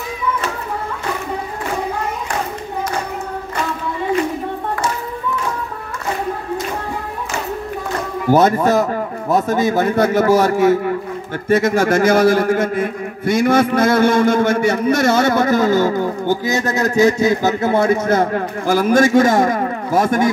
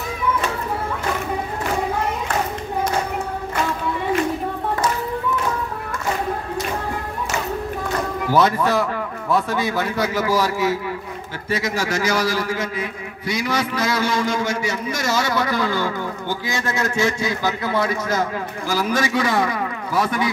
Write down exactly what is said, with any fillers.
వారిస Vasavi Vanitha club వారికి ప్రత్యేకంగా ధన్యవాదాలు. ఎందుకంటే శ్రీనివాస్ నగర్ లో ఉన్నటువంటి అందరి ఆడపడులను ఒకే దగ్గర చేర్చి బతుకమ్మ ఆడించిన వాళ్ళందరికీ కూడా వాసవి